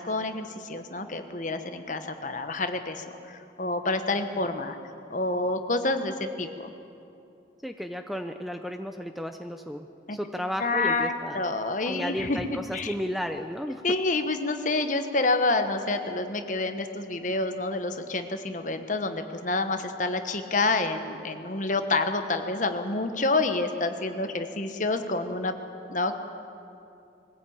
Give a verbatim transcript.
con ejercicios, ¿no? Que pudiera hacer en casa para bajar de peso, o para estar en forma, o cosas de ese tipo. Sí, que ya con el algoritmo solito va haciendo su su trabajo y empieza Exacto, a y añadirte ahí cosas similares, ¿no? sí, pues no sé, yo esperaba, no sé, tal vez me quedé en estos videos, ¿no? De los ochentas y noventas, donde pues nada más está la chica en en un leotardo, tal vez a lo mucho, y está haciendo ejercicios con una, ¿no?